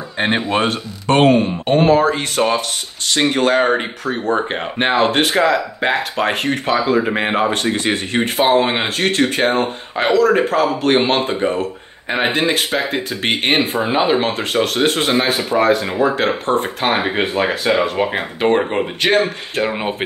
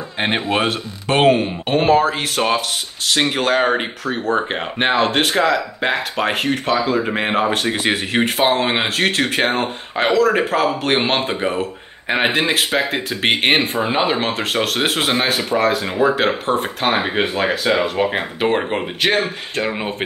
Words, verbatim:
and it was boom. Omar Isuf's Singularity pre-workout. Now, this got backed by huge popular demand, obviously, because he has a huge following on his YouTube channel. I ordered it probably a month ago, and I didn't expect it to be in for another month or so, so this was a nice surprise, and it worked at a perfect time because, like I said, I was walking out the door to go to the gym. I don't know if it